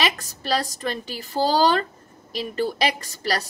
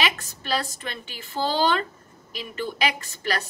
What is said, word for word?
x plus twenty-four into x plus